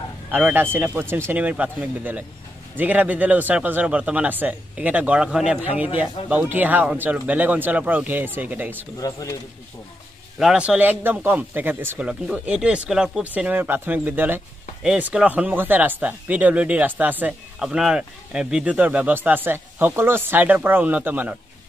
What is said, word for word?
আৰু এটা আছে পশ্চিম শ্ৰেণীৰ প্ৰাথমিক বিদ্যালয় যিকেইটা বিদ্যালয় ওচৰ পাজৰ বৰ্তমান আছে এইকেইটা গৰাখহনীয়া ভাঙি দিয়া বা উঠি অহা অঞ্চল বেলেগ অঞ্চলৰ পৰা উঠি আহিছে এইকেইটা স্কুল ল'ৰা ছোৱালী একদম কম তেখেত স্কুলৰ কিন্তু এইটো স্কুলৰ পূব শ্ৰেণীৰ প্ৰাথমিক বিদ্যালয় এই স্কুলৰ সন্মুখতে ৰাস্তা পি ডব্লিউ ডি ৰাস্তা আছে আপোনাৰ বিদ্যুতৰ ব্যৱস্থা আছে সকলো সাইডৰ পৰা উন্নত মানৰ